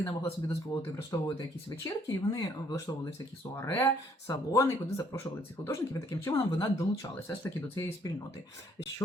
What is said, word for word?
не могла собі дозволити влаштовувати якісь вечірки, і вони влаштовували всякі суаре, салони, куди запрошували цих художників, і таким чином вона долучалася ж таки до цієї спільноти. Що